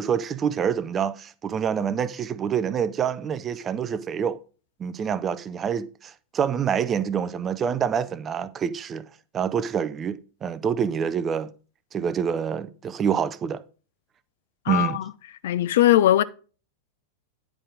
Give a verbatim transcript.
说吃猪蹄儿怎么着补充胶原蛋白，那其实不对的，那胶那些全都是肥肉，你尽量不要吃，你还是专门买一点这种什么胶原蛋白粉呢，可以吃，然后多吃点鱼，嗯，都对你的这个这个这个有好处的。嗯，哦，哎，你说的我我